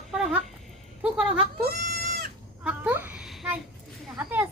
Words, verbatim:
করো হক থু করো হক থু হক থু নাই হাতে